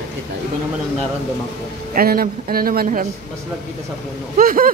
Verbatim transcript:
Kita, iba naman ang naramdaman ko. Ano, na, ano naman naramdaman? Mas, mas lag kita sa puno.